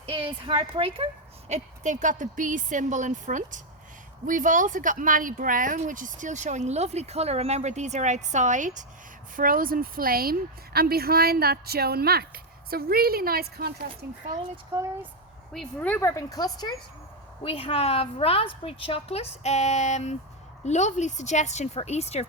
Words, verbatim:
is Heartbreaker. It, they've got the B symbol in front. We've also got Maddie Brown, which is still showing lovely colour. Remember, these are outside. Frozen Flame, and behind that Joan Mac. So really nice contrasting foliage colours. We've Rhubarb and Custard. We have Raspberry Chocolate. Um, lovely suggestion for Easter